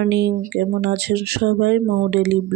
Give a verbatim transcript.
Morning, কেমন আছেন সবাই? মৌ ডেইলি